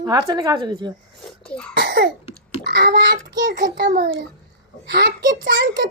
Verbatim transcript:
हाथ से निकाल चली थी। अब हाथ के खत्म हो गया, हाथ के चांद